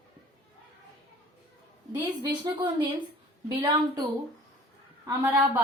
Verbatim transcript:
These Vishnu Kundils belong to Amarabad.